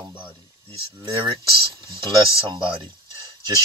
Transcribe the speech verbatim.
Somebody. These lyrics bless somebody.